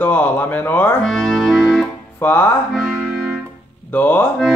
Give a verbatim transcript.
Então, ó, Lá menor, Fá, Dó.